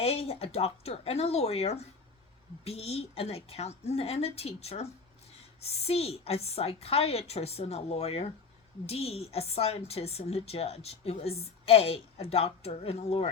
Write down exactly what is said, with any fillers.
A, a doctor and a lawyer, B, an accountant and a teacher, C, a psychiatrist and a lawyer, D, a scientist and a judge. It was A, a doctor and a lawyer.